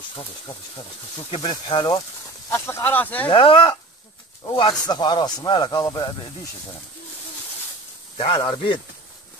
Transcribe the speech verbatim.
خافش خافش خافش شوف كيف بلف حاله. اصلق على راسك؟ لا اوعى تصلق على راسي، مالك هذا بيديش يا زلمه. تعال عربيد.